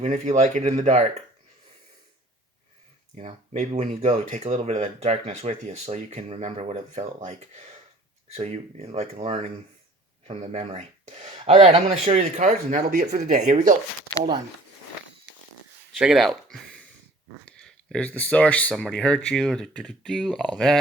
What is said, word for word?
Even if you like it in the dark. You know, maybe when you go, take a little bit of that darkness with you so you can remember what it felt like. So you, like learning from the memory. All right, I'm going to show you the cards, and that'll be it for the day. Here we go. Hold on. Check it out. There's the source. Somebody hurt you. Do, do, do, do, all that.